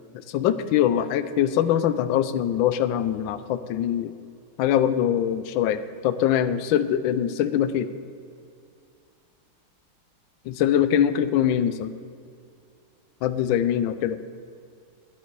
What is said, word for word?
الصدات كتير والله، حاجات كتير. الصد مثلا بتاعت ارسنال اللي هو شالها من على الخط دي، حاجه برضه مش طبيعيه. طب تمام، السرد السرد باكين. السرد باكين ممكن يكونوا مين مثلا؟ حد زي مين او كده؟